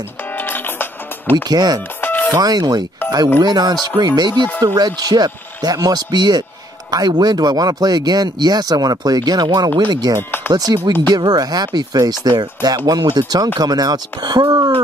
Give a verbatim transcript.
We can. Finally, I win on screen. Maybe it's the red chip. That must be it. I win. Do I want to play again? Yes, I want to play again. I want to win again. Let's see if we can give her a happy face there. That one with the tongue coming out. It's purr.